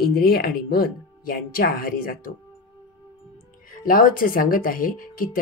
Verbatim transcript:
इंद्रिय आणि मन यांच्या आहारी जातो. लाओ त्से सांगत आहे की